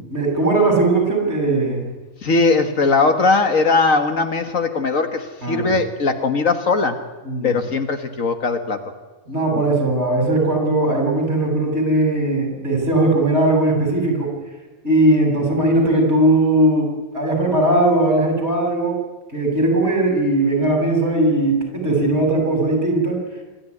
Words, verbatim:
Me- ¿Cómo era la segunda opción? Eh, Sí, este, la otra era una mesa de comedor que ah, sirve ok. la comida sola, pero Mm. siempre se equivoca de plato. No, por eso, a veces cuando hay momentos en los que uno tiene deseos de comer algo en específico y entonces imagínate que tú hayas preparado, hayas hecho algo que quiere comer y venga a la mesa y te, te sirva otra cosa distinta